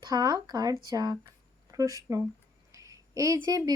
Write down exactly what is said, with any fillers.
থাক আর যাক। প্রশ্ন, এই যে